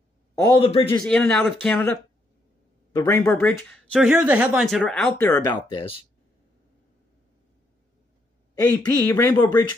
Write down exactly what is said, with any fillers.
all the bridges in and out of Canada, the Rainbow Bridge. So here are the headlines that are out there about this. A P, Rainbow Bridge